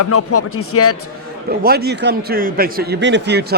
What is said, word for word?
I've no properties yet. But why do you come to Bakesworth? You've been a few times.